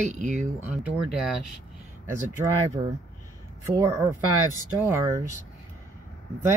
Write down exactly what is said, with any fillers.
you on DoorDash as a driver four or five stars, they